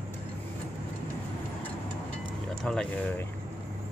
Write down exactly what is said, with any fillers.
เหลือเท่าไหร่เอ่ย